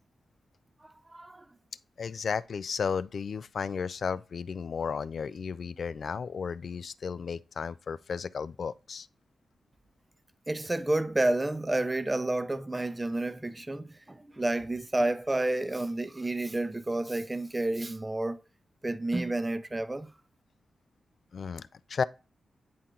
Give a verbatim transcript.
Exactly. So, do you find yourself reading more on your e reader now, or do you still make time for physical books? It's a good balance. I read a lot of my genre fiction, like the sci fi on the e reader, because I can carry more with me when I travel. Mm,